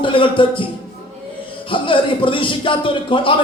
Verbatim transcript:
തെറ്റി അങ്ങനെ പ്രതീക്ഷിക്കാത്ത ഒരു